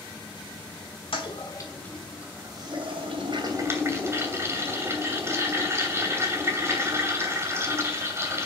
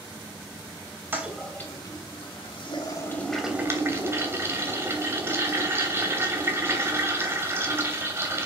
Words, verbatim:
(no speech)